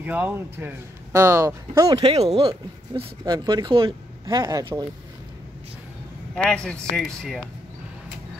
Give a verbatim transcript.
Going to. Oh, oh, Taylor, look. This is a pretty cool hat, actually. Acid suits you.